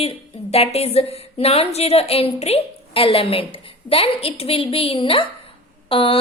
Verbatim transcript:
that is non-zero entry element, then it will be in a uh,